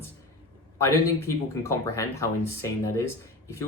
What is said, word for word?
I don't think people can comprehend how insane that is. If you're